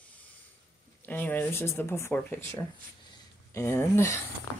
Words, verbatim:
Anyway, there's just the before picture. And